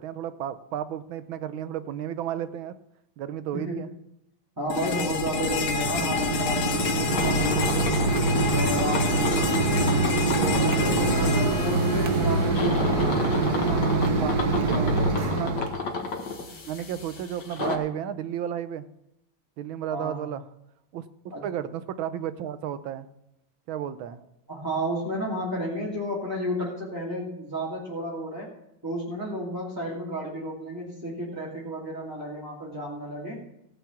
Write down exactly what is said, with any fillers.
हैं थोड़ा पा, पाप उतने इतने कर लिए, थोड़े पुण्य भी कमा लेते हैं यार, गर्मी तो हो ही रही है। हाँ भाई बहुत ज्यादा गर्मी है यार, हालत खराब है। मैंने क्या सोचा, जो अपना बड़ा हाईवे है ना, दिल्ली वाला हाईवे, दिल्ली मुरादाबाद वाला, हाँ उस उस पे करते हैं, उस पर ट्रैफिक अच्छा खासा होता है। क्या बोलता है? हाँ उसमें ना वहाँ करेंगे जो अपना यूटर्न से पहले ज्यादा चौड़ा रोड है, तो उसमें ना लोग बाग साइड में गाड़ी भी रोक लेंगे जिससे कि ट्रैफिक वगैरह ना लगे, वहां पर जाम ना लगे।